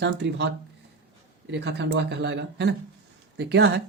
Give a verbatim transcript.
तंत्रिभाग रेखाखंड वह कहलाएगा, है ना। तो क्या है